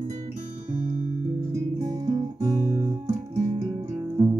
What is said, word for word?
(no speech)